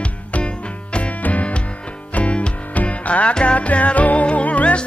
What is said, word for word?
I got that old